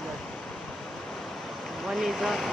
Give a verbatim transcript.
One is a